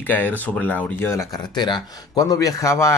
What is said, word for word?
caer sobre la orilla de la carretera cuando viajaba